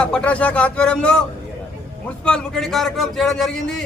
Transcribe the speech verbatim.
పట్టణ శాఖ ఆధ్వర్యంలో మున్సిపల్ ముట్టడి కార్యక్రమం చేయడం జరిగింది.